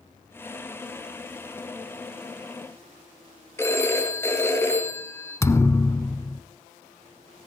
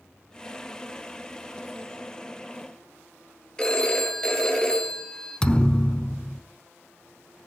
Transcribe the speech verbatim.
(no speech)